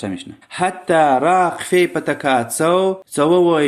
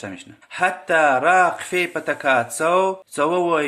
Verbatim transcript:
سمیشنە حتا ڕاقفەی پەتەکاتسەوە سەوە